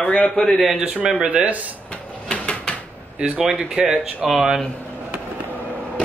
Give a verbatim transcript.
We're gonna put it in. Just remember, this is going to catch on